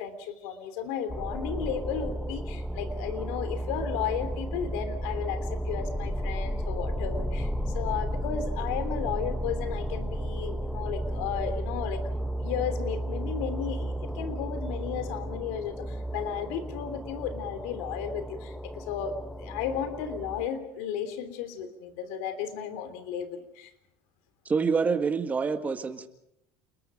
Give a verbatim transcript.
friendship for me. So my bonding label would be like, uh, you know, if you're loyal people, then I will accept you as my friends or whatever. So uh, because I am a loyal person, I can be, you know, like, uh, you know, like years, may- maybe many, it can go with many years, how many years also. Well, I'll be true with you and I'll be loyal with you. Like, so I want the loyal relationships with me. So that is my bonding label. So you are a very loyal person.